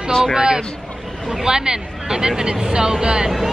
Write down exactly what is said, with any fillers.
So good. With lemon. Lemon, but it's so good.